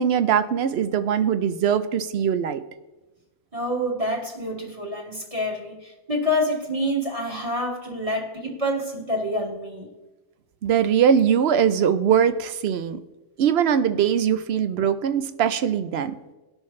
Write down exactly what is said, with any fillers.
in your darkness is the one who deserves to see your light. Oh, that's beautiful and scary because it means I have to let people see the real me. The real you is worth seeing, even on the days you feel broken, especially then.